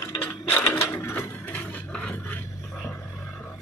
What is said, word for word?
(no speech)